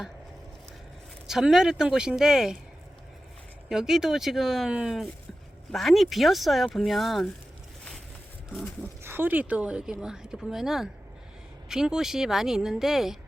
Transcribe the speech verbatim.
전멸했던 곳인데 여기도 지금 많이 비었어요. 보면 어, 뭐 풀이 또 여기 뭐 이렇게 보면은 빈 곳이 많이 있는데